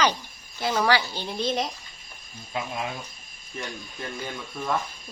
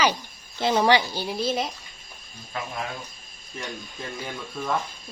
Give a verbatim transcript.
แกงหน่อไม้อีนี่แหละฟังมาเปลี่ยนเปลี่ยนเรียนมะเขือ